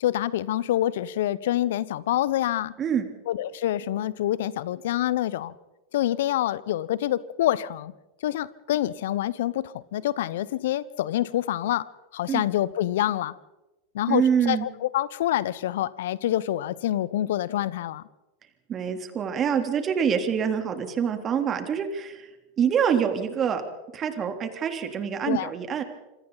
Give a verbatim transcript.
就打比方说我只是蒸一点小包子呀，嗯。或者是什么煮一点小豆浆啊那种，就一定要有一个这个过程，就像跟以前完全不同的，就感觉自己走进厨房了，好像嗯。就不一样了。然后再从嗯。厨房出来的时候，哎，这就是我要进入工作的状态了。没错，哎呀，我觉得这个也是一个很好的切换方法，就是一定要有一个开头儿，哎，开始这么一个按钮儿对。一摁。